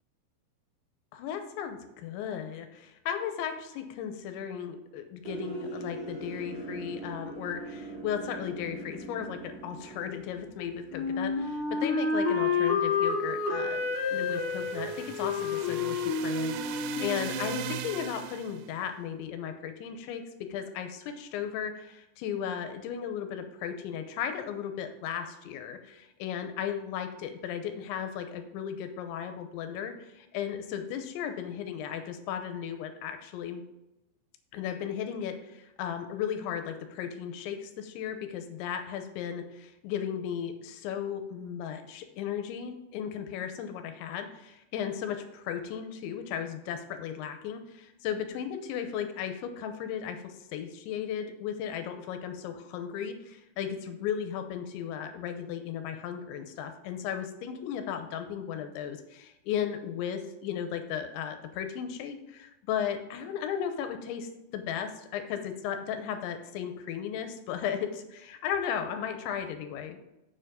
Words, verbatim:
Oh, that sounds good. I was actually considering, uh, getting, like, the dairy-free, um, or well, it's not really dairy-free, it's more of like an alternative, it's made with coconut, but they make, like, an alternative yogurt, uh, with coconut. I think it's also the Soda Wishes brand, and I'm thinking about putting that maybe in my protein shakes because I switched over to, uh, doing a little bit of protein. I tried it a little bit last year, and I liked it, but I didn't have, like, a really good reliable blender, and so this year I've been hitting it. I just bought a new one actually, and I've been hitting it um, really hard, like the protein shakes this year, because that has been giving me so much energy in comparison to what I had, and so much protein too, which I was desperately lacking. So between the two, I feel like I feel comforted, I feel satiated with it. I don't feel like I'm so hungry. Like it's really helping to uh, regulate, you know, my hunger and stuff. And so I was thinking about dumping one of those in with, you know, like the uh, the protein shake, but I don't I don't know if that would taste the best because it's not doesn't have that same creaminess, but I don't know. I might try it anyway.